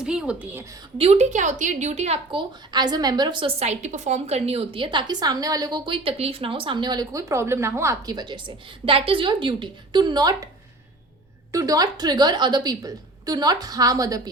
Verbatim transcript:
भी होती हैं। ड्यूटी क्या होती है? ड्यूटी आपको as a member of society perform करनी होती है ताकि सामने वाले को कोई तकलीफ ना हो, सामने वाले को कोई प्रॉब्लम ना हो आपकी वजह से। That is your duty, to not to not trigger other people, to not harm other people.